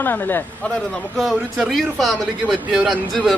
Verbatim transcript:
ആണല്ലേ? അതെ, നമുക്ക് ഒരു ചെറിയൊരു ഫാമിലിക്ക് പറ്റിയ ഒരു അഞ്ച് പേർ